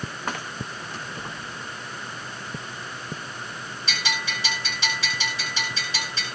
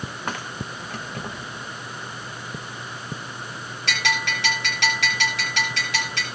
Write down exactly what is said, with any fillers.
(no speech)